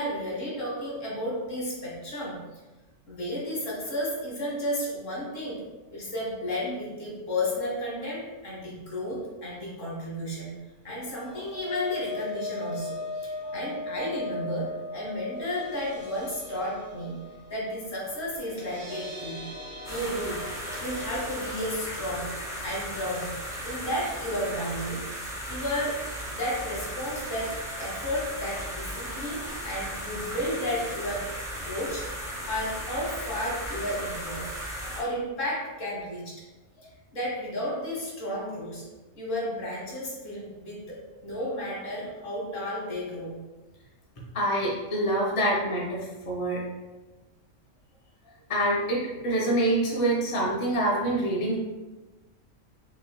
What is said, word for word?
are really talking about the spectrum, where the success isn't just one thing, it's a blend with the personal content and the growth and the contribution and something even the recognition also. And I remember a mentor that once taught me that the success is like a tool. You know, you have to be a strong and grounded in that your value, your that response, that effort, that discipline, and you build that your approach are how far your influence or impact can reach. That without these strong roots, your branches will with no matter how tall they grow. I love that metaphor, and it resonates with something I've been reading